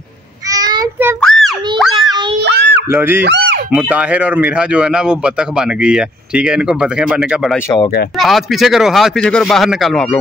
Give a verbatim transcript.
लो जी, मुताहिर और मिरहा जो है ना वो बतख बन गई है। ठीक है, इनको बतखें बनने का बड़ा शौक है। हाथ पीछे करो, हाथ पीछे करो, बाहर निकालो आप लोग।